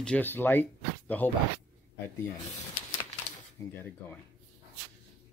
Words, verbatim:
Just light the whole back at the end and get it going.